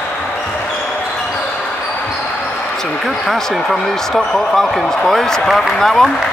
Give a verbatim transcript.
Some good passing from these Stockport Falcons boys, apart from that one.